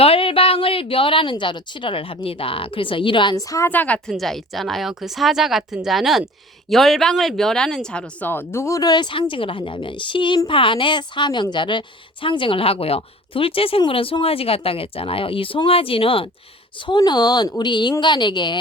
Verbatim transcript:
열방을 멸하는 자로 출혈을 합니다. 그래서 이러한 사자 같은 자 있잖아요. 그 사자 같은 자는 열방을 멸하는 자로서 누구를 상징을 하냐면 심판의 사명자를 상징을 하고요. 둘째 생물은 송아지 같다고 했잖아요. 이 송아지는 소는 우리 인간에게